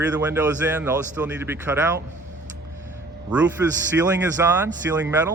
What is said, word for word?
Three of the windows in, those still need to be cut out. Roof is, ceiling is on, ceiling metal.